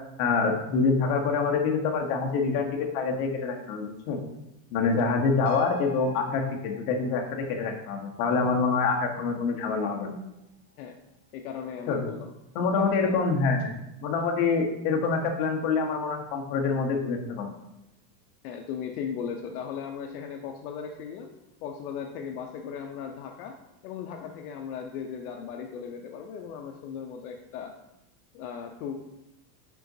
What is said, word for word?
আহ দুদিন থাকার পরে আমাদেরকে কিন্তু আবার জাহাজের রিটার্ন টিকিট আগে থেকে কেটে রাখতে হবে, বুঝছো? মানে জাহাজে যাওয়ার এবং আসার টিকিট দুটা কিন্তু একসাথে কেটে রাখতে হবে, তাহলে আমার মনে হয় আসার সময় কোনো ঝামেলা হবে না। হ্যাঁ, এই কারণে বুঝছো? আমি বললাম। তো মোটামুটি এরকম, হ্যাঁ, মোটামুটি এরকম একটা প্ল্যান করলে আমার মনে হয় কম খরচের মধ্যে ঘুরে আসতে পারবো। হ্যাঁ, তুমি ঠিক বলেছো। তাহলে আমরা সেখানে কক্সবাজারে ফিরলাম, কক্সবাজার থেকে বাসে করে আমরা ঢাকা, এবং ঢাকা থেকে আমরা যে যে যার বাড়ি চলে যেতে পারবো, এবং আমরা সুন্দর মতো একটা আহ ট্যুর